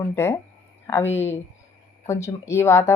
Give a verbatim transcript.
ఉంటే అవి కొంచెం ఈ వాతావరణం